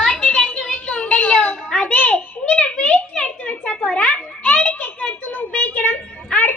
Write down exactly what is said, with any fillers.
അതെ, ഇങ്ങനെ വീട്ടിലെടുത്ത് വെച്ചാ പോരാ, ഇടയ്ക്കൊക്കെ എടുത്തൊന്ന് ഉപയോഗിക്കണം.